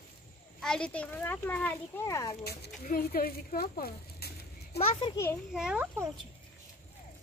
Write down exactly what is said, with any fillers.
Ali tem uma mas ali tem água. Então existe uma ponte. Mostra aqui, é uma ponte.